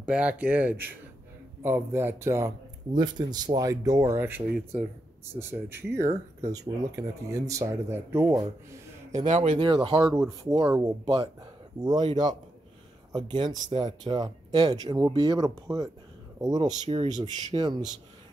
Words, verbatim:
back edge of that uh, lift and slide door. Actually, it's, a, it's this edge here because we're looking at the inside of that door. And that way there, the hardwood floor will butt right up against that uh, edge, and we'll be able to put a little series of shims